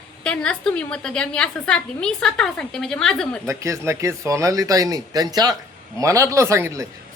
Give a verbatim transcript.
त्यांनाच तुम्ही मत द्या. मी असं सांगते, मी स्वतः सांगते, म्हणजे माझं मत. नक्कीच नक्कीच सोनाली ताईंनी त्यांच्या मनातलं सांगितलंय.